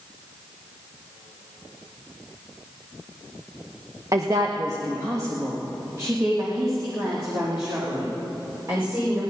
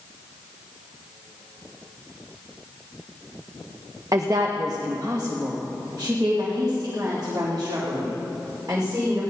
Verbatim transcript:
As that was impossible, she gave a hasty glance around the shrubbery, and seeing the